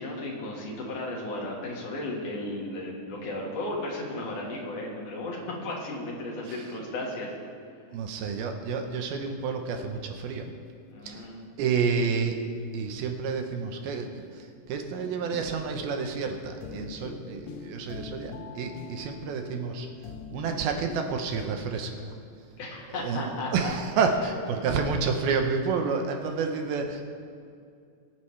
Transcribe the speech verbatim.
Y un rinconcito para resguardarte del sol, el, el, el bloqueador puede volverse tu mejor amigo, ¿eh? Número uno, fácilmente en esas circunstancias. No sé, yo, yo, yo soy de un pueblo que hace mucho frío. Mm. Y, y siempre decimos que, que esta llevarías a una isla desierta. Y en Sol, yo soy de Soria. Y, y siempre decimos una chaqueta por si refresca. Porque hace mucho frío en mi pueblo. Entonces dice...